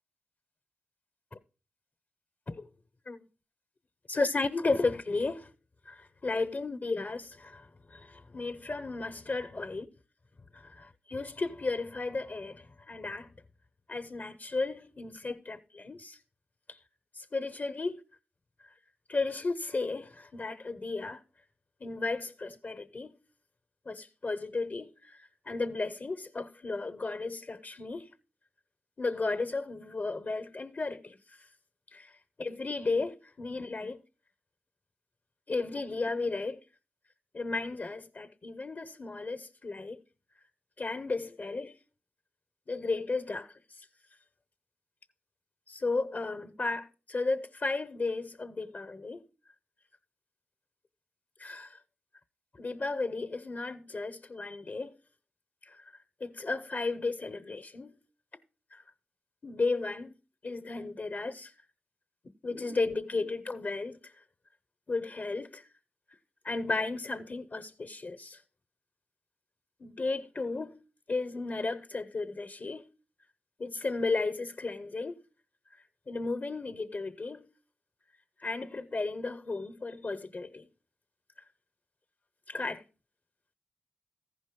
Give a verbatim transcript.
So, scientifically, lighting diyas made from mustard oil used to purify the air and act as natural insect repellents. Spiritually, traditions say that a diya invites prosperity, pos- positivity, and the blessings of Lord Goddess Lakshmi, the goddess of w- wealth and purity. Every day we light, every diya we light reminds us that even the smallest light can dispel the greatest darkness. So, um, pa- so the five days of Deepavali, Deepavali is not just one day; it's a five-day celebration. Day one is Dhanteras, which is dedicated to wealth, good health, and buying something auspicious. Day two is Narak Chaturdashi, which symbolizes cleansing, removing negativity, and preparing the home for positivity. Kar-